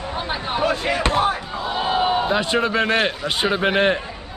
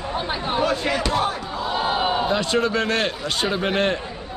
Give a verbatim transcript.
Oh my God. Push it. One. Oh. That should have been it. That should have been it.